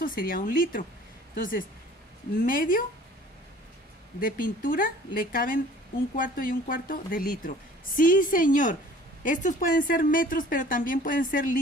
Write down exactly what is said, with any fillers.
sería un litro. Entonces, medio de pintura le caben un cuarto y un cuarto de litro. Sí, señor. Estos pueden ser metros, pero también pueden ser litros.